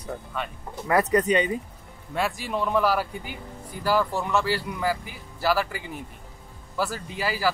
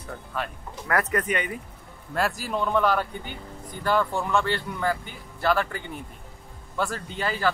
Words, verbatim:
अच्छा हाँ जी। मैच कैसी आई थी? मैच जी नॉर्मल आ रखी थी, सीधा फॉर्मूला बेस्ड मैच थी, ज़्यादा ट्रिक नहीं थी, बस डी आई